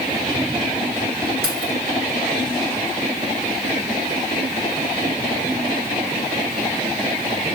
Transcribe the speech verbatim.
(no speech)